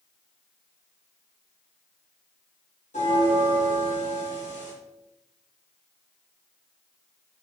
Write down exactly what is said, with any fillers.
(no speech)